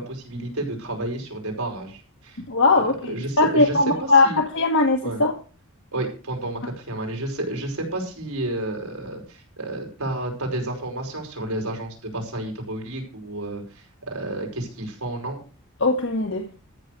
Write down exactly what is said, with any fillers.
possibilité de travailler sur des barrages. Waouh, ok. Euh, je Ça, sais, c'est je sais pendant pas la si, quatrième année, c'est ouais, ça? oui, pendant ma quatrième année. Je sais, je sais pas si euh, tu as, des informations sur les agences de bassin hydraulique ou euh, euh, qu'est-ce qu'ils font, non? Aucune idée.